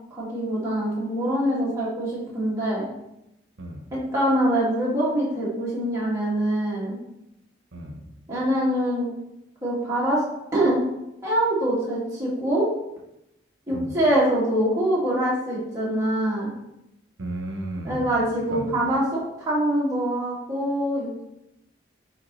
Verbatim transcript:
가기보다는 동물원에서 살고 싶은데, 일단은 왜 물범이 되고 싶냐면은, 얘네는 그 바다, 헤엄도 잘 치고, 육지에서도 호흡을 할 수 있잖아. 음. 그래가지고 바닷속 탐험도 하고,